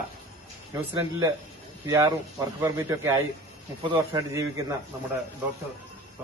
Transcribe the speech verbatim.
ന്യൂസിലൻഡില് P ആറും work പെർമിറ്റും ഒക്കെ ആയി മുപ്പത് വർഷമായിട്ട് ജീവിക്കുന്ന നമ്മുടെ ഡോക്ടർ